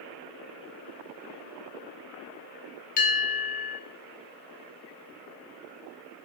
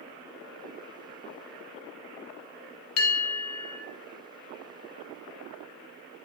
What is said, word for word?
(no speech)